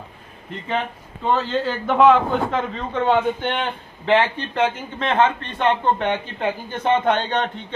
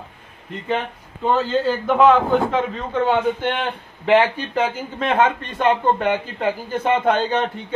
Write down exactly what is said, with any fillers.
ठीक है, तो ये एक दफा आपको इसका रिव्यू करवा देते हैं। बैग की पैकिंग में हर पीस आपको बैग की पैकिंग के साथ आएगा। ठीक है।